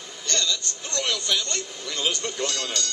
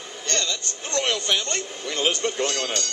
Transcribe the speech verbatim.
Yeah, that's the royal family. Queen Elizabeth going on a